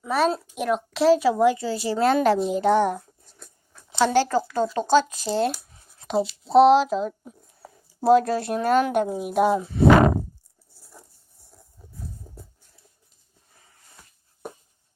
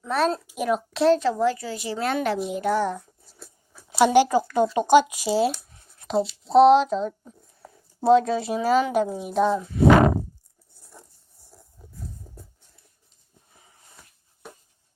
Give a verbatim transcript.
이렇게 접어주시면 됩니다. 반대쪽도 똑같이 덮어 접어주시면 됩니다.